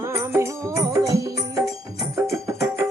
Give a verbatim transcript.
में हो गई।